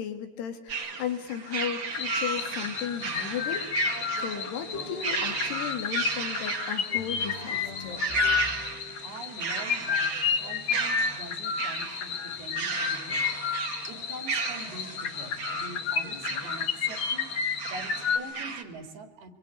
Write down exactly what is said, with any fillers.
stay with us and somehow teach us something valuable. So, what did you actually learn from that uh, whole disaster? I learned that confidence doesn't come from pretending to be right. It comes from being prepared, being honest, and accepting that it's okay to mess up and